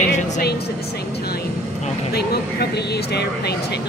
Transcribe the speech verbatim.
engines at the same time. Okay. They probably used airplane technology.